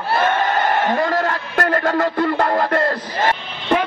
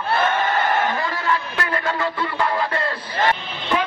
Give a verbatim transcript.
মনে রাখবেন এটা নতুন বাংলাদেশ।